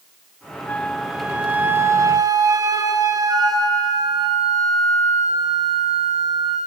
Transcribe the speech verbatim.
(no speech)